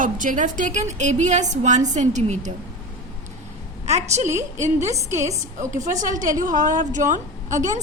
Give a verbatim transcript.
object. I've taken A B as one centimeter. Actually, in this case, okay, first I'll tell you how I have drawn. Again,